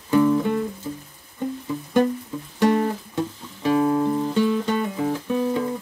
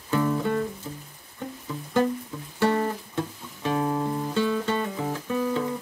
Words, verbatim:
(no speech)